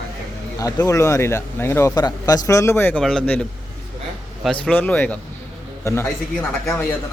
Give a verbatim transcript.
അത് കൊള്ളുമെന്ന് അറിയില്ല, ഭയങ്കര ഓഫറാണ്. ഫസ്റ്റ് ഫ്ലോറിൽ പോയേക്കാം, വെള്ളം എന്തെങ്കിലും ഫസ്റ്റ് ഫ്ലോറിൽ പോയേക്കാം. നടക്കാൻ വയ്യാത്ത